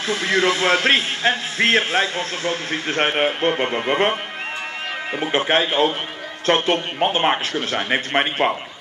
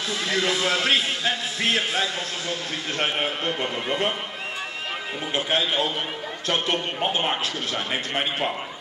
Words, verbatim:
Computer op drie en vier lijkt ons een grote vriend te zijn. Uh, Dan moet ik nog kijken ook. Het zou Tom Mandenmakers kunnen zijn, neemt u mij niet kwalijk.